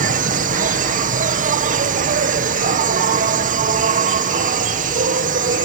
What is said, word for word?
(no speech)